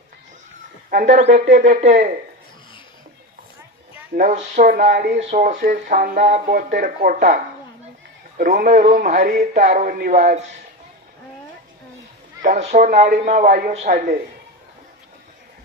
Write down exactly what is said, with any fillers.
अंदर बैठे बैठे नौ सौ नाड़ी सोल से सांदा बोतेर कोटा रूमे रूम हरी तारो निवास त्रण सौ नाड़ी में वायु साले